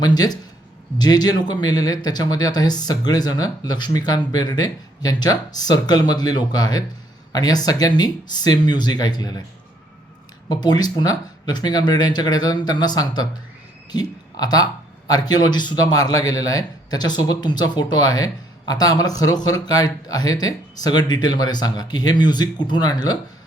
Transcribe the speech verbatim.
म्हणजेच जे जे लोक मेलेले आहेत त्याच्यामध्ये आता हे सगळेजण लक्ष्मीकांत बेर्डे यांच्या सर्कलमधले लोक आहेत आणि या सगळ्यांनी सेम म्युझिक ऐकलेलं आहे. मग पोलीस पुन्हा लक्ष्मीकांत बेर्डे यांच्याकडे येतात आणि त्यांना सांगतात की आता आर्किओलॉजिस्टसुद्धा मारला गेलेला आहे, त्याच्यासोबत तुमचा फोटो आहे, आता आम्हाला खरोखर काय आहे ते सगळं डिटेलमध्ये सांगा की हे म्युझिक कुठून आणलं